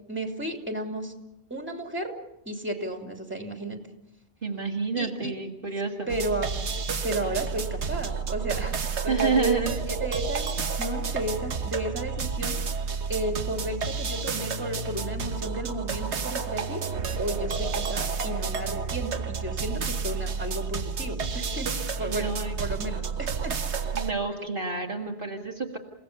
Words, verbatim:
Me fui, éramos una mujer y siete hombres, o sea, imagínate. Y, Imagínate, y, curioso. pero, pero ahora estoy casada, o sea, o sea, de, de esa, no, de esa, de esa decisión eh, correcta que yo tomé por, por una emoción del momento, como para decir, hoy yo estoy casada y no me arrepiento, y yo siento que fue una- algo positivo, por, bueno, No, por lo menos. no, claro, me parece súper.